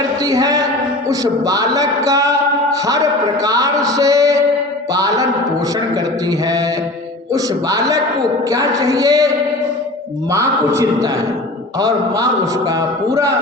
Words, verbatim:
करती है, उस बालक का हर प्रकार से पालन पोषण करती है। उस बालक को क्या चाहिए, माँ को चिंता है और माँ उसका पूरा